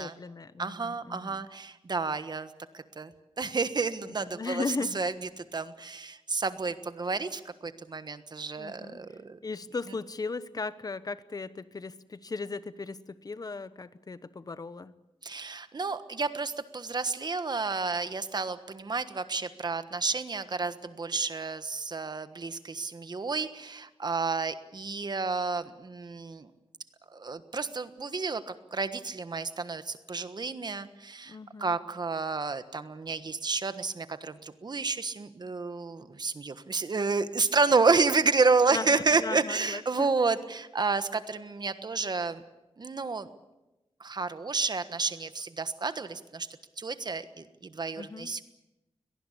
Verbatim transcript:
Купленное. Мгм, Ага, мгм. ага. Да, я так это ну, надо было все свои обиды там с собой поговорить в какой-то момент уже, Ага. э, И что м. случилось? Как, э, как ты это перес через это переступила? Как ты это поборола? Ну, я просто повзрослела, я стала понимать вообще про отношения гораздо больше с близкой семьей, а, и, а, м, э, просто увидела, как родители мои становятся пожилыми, как, Мгм. а, там у меня есть еще одна семья, которая в другую еще сем э, семью, с э, страну эмигрировала. Ага, ага, да. Вот, а, с которыми у меня тоже, ну, хорошие отношения всегда складывались, потому что это тетя и и двоюродная Мгм. се